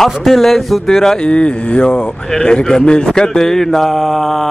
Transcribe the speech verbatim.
afti laysu dira iyo ergamiiska dayna